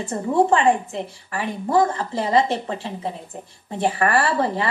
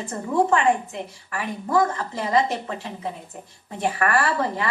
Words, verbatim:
रूप आणायचंय आणि मग आपल्याला ते पठण करायचंय. म्हणजे हा भल्या